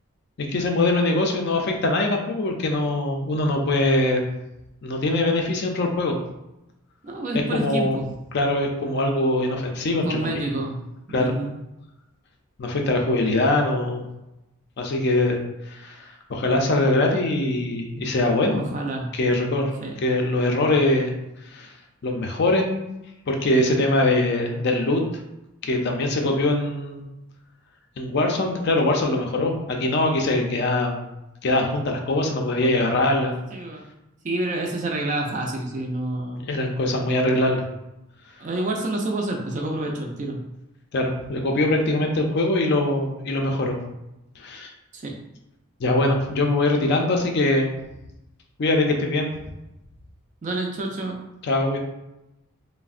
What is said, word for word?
Es que ese modelo de negocio no afecta a nadie tampoco porque no, uno no puede, no tiene beneficio dentro del juego. No, pues es Es por skin, como, claro, es como algo inofensivo, entre comillas. cosmético. Claro, Mm. no afecta a la jugabilidad, no. Así que ojalá salga gratis y, y sea bueno. Ojalá. Que, recor- Sí. que los errores los mejoren, porque ese tema de, del loot, que también se copió en, en Warzone, claro, Warzone lo mejoró. Aquí no, aquí se quedaban, quedaban juntas las cosas, no podía ir a agarrarlas, Sí, sí, pero eso se arreglaba fácil, sí, no. eran cosas muy arreglables. Igual se lo supo hacer, pues sacó provecho el tiro. Claro, le copió prácticamente el juego y lo, y lo mejoró. Sí. Ya bueno, yo me voy retirando, así que cuídate que estés bien. Dale, chocho. Chao.